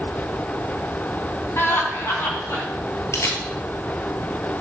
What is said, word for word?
(no speech)